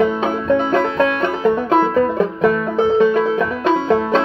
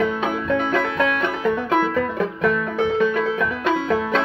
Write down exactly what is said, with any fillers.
(no speech)